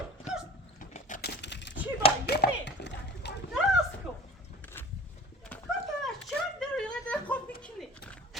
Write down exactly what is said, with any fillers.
Çiba yeme. Nasıl? Kapana çak deriyene de kopikini.